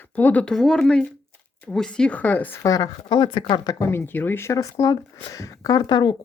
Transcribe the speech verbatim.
плодотворний в усіх сферах. Але це карта коментуючий розклад. Карта року.